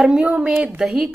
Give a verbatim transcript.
गर्मियों में दही